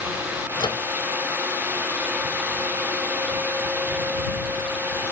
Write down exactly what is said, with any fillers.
(no speech)